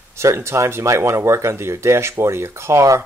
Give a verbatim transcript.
Certain times you might want to work under your dashboard of your car.